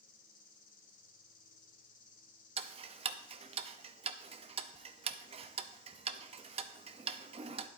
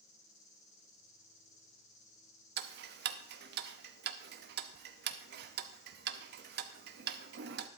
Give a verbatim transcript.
(no speech)